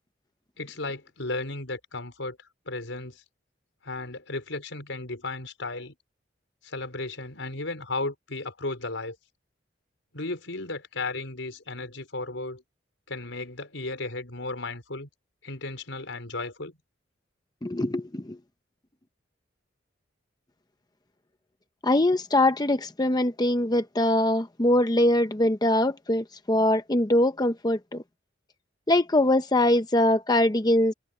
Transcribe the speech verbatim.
It's like learning that comfort, presence, and reflection can define style, celebration, and even how we approach the life. Do you feel that carrying this energy forward can make the year ahead more mindful, intentional, and joyful? I have started experimenting with uh, more layered winter outfits for indoor comfort too, like oversized uh, cardigans